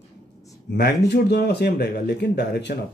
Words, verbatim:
magnitude दोनों का same रहेगा लेकिन डायरेक्शन